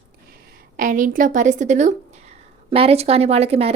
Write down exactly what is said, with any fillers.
and ఇంట్లో పరిస్థితులు, marriage కాని వాళ్ళకి మ్యారేజ్